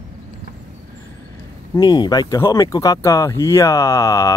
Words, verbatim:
nii, väike hommikukaka ja